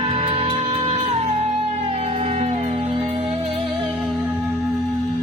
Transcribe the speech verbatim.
(no speech)